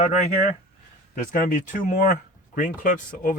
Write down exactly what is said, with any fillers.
right here. There's going to be two more green clips over